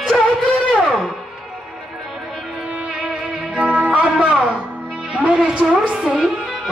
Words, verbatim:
अम्मा मेरे जोर से